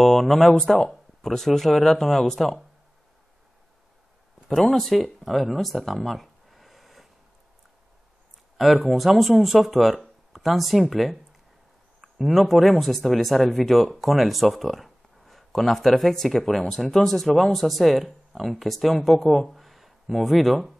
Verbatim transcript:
No me ha gustado, por deciros la verdad, no me ha gustado. Pero aún así, a ver, no está tan mal. A ver, como usamos un software tan simple, no podemos estabilizar el vídeo con el software. Con After Effects sí que podemos. Entonces lo vamos a hacer, aunque esté un poco movido,